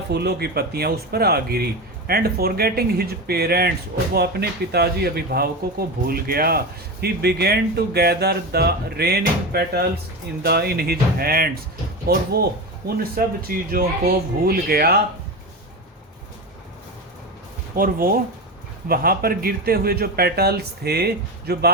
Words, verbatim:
फूलों की पत्तियां उस पर आ गिरी। एंड फॉरगेटिंग हिज पेरेंट्स, और वो अपने पिताजी अभिभावकों को भूल गया। ही begin to gather the raining petals in the in his hands, और वो उन सब चीज़ों को भूल गया और वो वहाँ पर गिरते हुए जो पेटल्स थे, जो